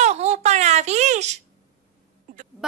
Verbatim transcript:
હું પણ આવીશ.